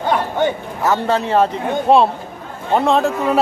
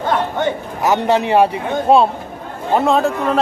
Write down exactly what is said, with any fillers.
আমদানি আজ একটু কম অন্য হাটের তুলনায়।